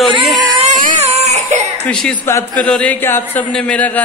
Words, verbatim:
हो रही है। खुशी इस बात पर हो रही है कि आप सबने मेरा